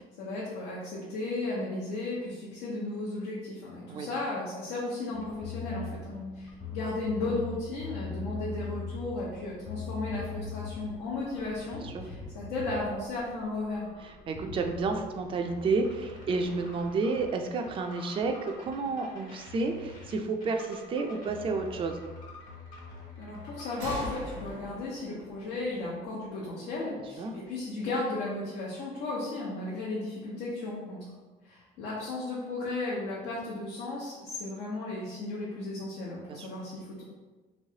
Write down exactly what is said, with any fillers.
Ça va être, heu, accepter, analyser, puis se fixer de nouveaux objectifs, hein, et tout Oui. ça, heu, ça sert aussi dans le professionnel, en fait, hein. Garder une bonne routine, heu, demander des retours et puis, heu, transformer la frustration en motivation, Bien sûr. ça t'aide à avancer après un revers. Bah, écoute, j'aime bien cette mentalité et je me demandais, est-ce qu'après un échec, comment on sait s'il faut persister ou passer à autre chose? Alors pour savoir, en fait, tu peux regarder si le projet, il a encore du potentiel Bien sûr. et puis si tu gardes de la motivation toi aussi, hein, malgré les difficultés que tu rencontres. L'absence de progrès ou la perte de sens, c'est vraiment les signaux les plus essentiels, hein, pour Bien sûr. savoir s'il faut tout